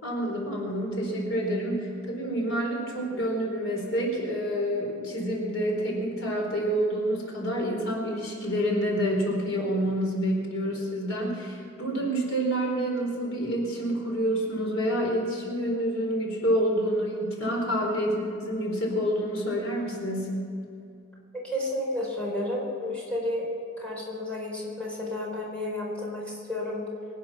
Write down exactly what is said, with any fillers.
Anladım, anladım. Teşekkür ederim. Tabii mimarlık çok yönlü bir meslek. Eee, çizimde, teknik tarafta iyi olduğunuz kadar insan ilişkilerinde de çok iyi olmanızı bekliyoruz sizden. Burada müşterilerle nasıl bir iletişim kuruyorsunuz veya iletişim yönünüzün güçlü olduğunu, ikna kabiliyetinizin yüksek olduğunu söyler misiniz? E, kesinlikle söylerim. Müşteri karşımıza geçip mesela ben bir ev yaptırmak istiyorum.